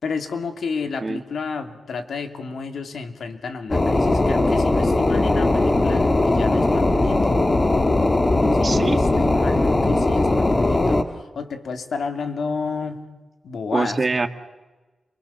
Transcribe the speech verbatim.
Pero es como que la Ok. película trata de cómo ellos se enfrentan a una crisis. Creo que si no estoy mal en la película, el villano es Magneto. Si no Sí. estoy mal, creo que sí es Magneto. O te puede estar hablando O bobadas. sea,